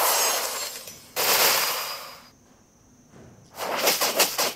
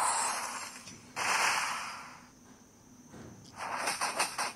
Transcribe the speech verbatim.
(no speech)